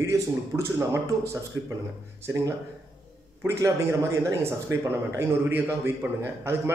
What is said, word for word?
Videos உங்களுக்கு பிடிச்சிருந்தா மட்டும் சப்ஸ்கிரைப் பண்ணுங்கள், சரிங்களா? பிடிக்கல அப்படிங்கிற மாதிரி இருந்தால் நீங்கள் சப்ஸ்கிரைப் பண்ண வேண்டாம், இன்னொரு வீடியோக்காக வெயிட் பண்ணுங்கள். அதுக்கு